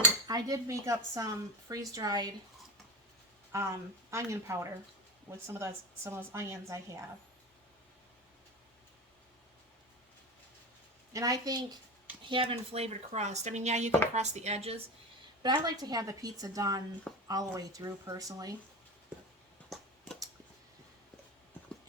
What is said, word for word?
I did make up some freeze-dried um, onion powder with some of those some of those onions I have. And I think having flavored crust, I mean, yeah, you can crust the edges, but I like to have the pizza done all the way through personally.